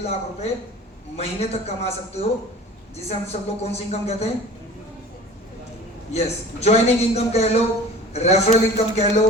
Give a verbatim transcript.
लाख रुपए महीने तक कमा सकते हो, जिसे हम सब लोग कौन सी इनकम कहते हैं? यस, ज्वाइनिंग इनकम कह लो, रेफरल इनकम कह लो,